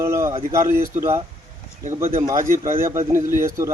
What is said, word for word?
అధికారులు చేస్తురా లేకపోతే మాజీ ప్రజాప్రతినిధులు చేస్తురా